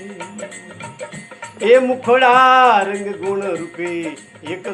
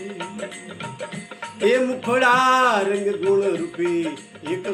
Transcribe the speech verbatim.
એ મુખડા રંગ ગુણ રૂપે એક